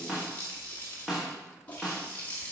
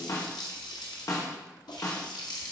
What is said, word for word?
(no speech)